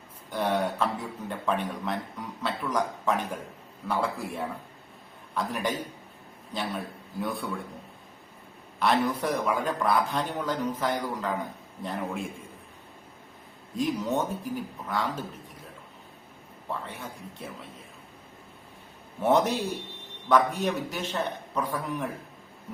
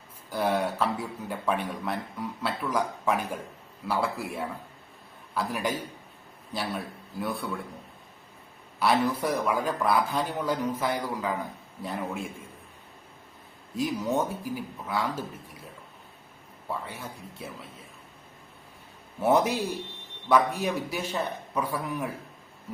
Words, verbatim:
കമ്പ്യൂട്ടറിൻ്റെ പണികൾ മറ്റുള്ള പണികൾ നടക്കുകയാണ്. അതിനിടയിൽ ഞങ്ങൾ ന്യൂസ് വിടുന്നു. ആ ന്യൂസ് വളരെ പ്രാധാന്യമുള്ള ന്യൂസായതുകൊണ്ടാണ് ഞാൻ ഓടിയെത്തിയത്. ഈ മോദിക്ക് ഇനി ഭ്രാന്ത് പിടിക്കും കേട്ടോ, പറയാതിരിക്കാൻ വയ്യ. മോദി വർഗീയ വിദ്വേഷ പ്രസംഗങ്ങൾ